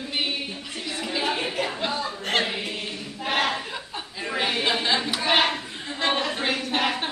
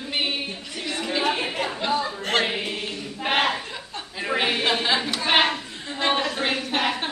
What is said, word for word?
Me to bring back, bring back, oh, bring back.